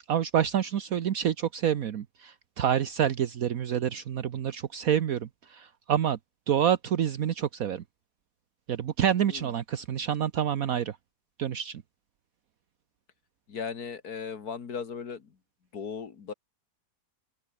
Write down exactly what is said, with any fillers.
Ama şu baştan şunu söyleyeyim, şeyi çok sevmiyorum. Tarihsel gezileri, müzeleri, şunları bunları çok sevmiyorum. Ama doğa turizmini çok severim. Yani bu kendim için Hmm. olan kısmı. Nişandan tamamen ayrı. Dönüş için. Yani e, Van biraz da böyle doğuda